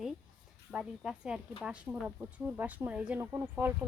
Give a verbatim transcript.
বাড়ির কাছে আর কি বাঁশমুড়া, প্রচুর বাঁশমুড়া, এই জন্য কোনো ফল টল